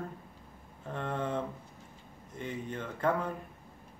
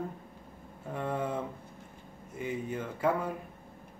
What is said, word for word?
a, a camel